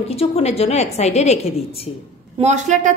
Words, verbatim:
কিছুক্ষণের জন্য এক সাইডে রেখে দিচ্ছি। মশলাটা